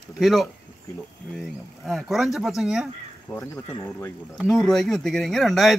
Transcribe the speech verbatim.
Kilo kilo குறைஞ்ச பச்சைங்க குறைஞ்ச பச்சை நூறு ரூபாய்க்கு கூட நூறு ரூபாய்க்கு விற்றுக்கிறீங்க. ரெண்டாயிரத்தி